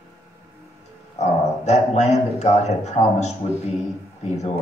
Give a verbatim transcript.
uh, that land that God had promised would be, be the